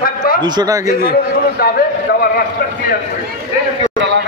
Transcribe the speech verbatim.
দুশো টাকা কেজি।